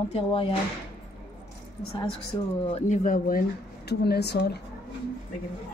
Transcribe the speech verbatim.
Monter royal. نسعى سكسو نيفا وين tournesol.